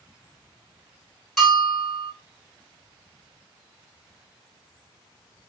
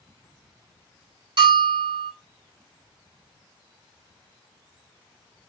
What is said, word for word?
(no speech)